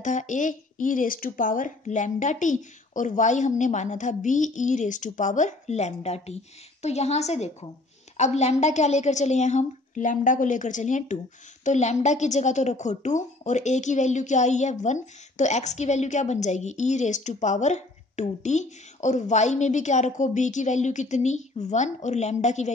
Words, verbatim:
था a e raise to power lambda T और y हमने माना था b e raise to power lambda T. तो यहाँ से देखो अब लैम्डा क्या लेकर चले हैं, हम लैम्डा को लेकर चले हैं टू, तो लैम्डा की जगह तो रखो टू और a की वैल्यू क्या आई है वन, तो x की वैल्यू क्या बन जाएगी e raise to power to T और y में भी क्या रखो b की वैल्यू कितनी वन और लैम्डा की